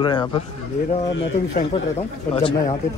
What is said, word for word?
यहाँ पर मेरा मैं तो भी फ्रैंकफर्ट रहता हूँ, और जब मैं यहाँ पे